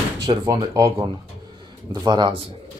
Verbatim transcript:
czerwony ogon dwa razy.